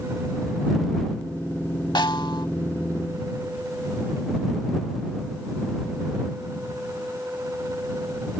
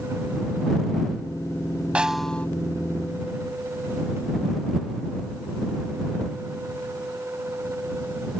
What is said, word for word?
(no speech)